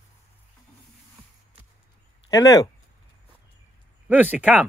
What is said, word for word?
Hey, Lou. Lucy, come.